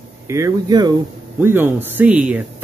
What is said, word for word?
Here we go. We're gonna see if